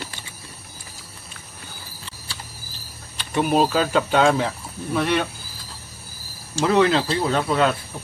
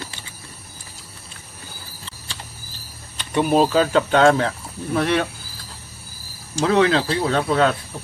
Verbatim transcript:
तो मोल का चपटा है मैं मुझे मुझे वही ना कोई ओला पका